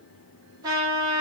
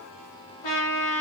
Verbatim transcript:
(no speech)